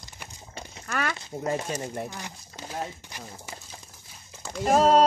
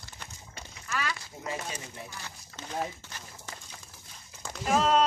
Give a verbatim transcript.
Ha? Nag-live siya, nag-live. Nag-live? Oo.